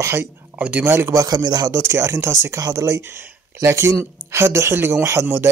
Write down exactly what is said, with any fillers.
baxay Cabdi Maalik baa kamid ah dadkii arintaasi ka hadlay laakiin hadda xilligan waxaad moodaa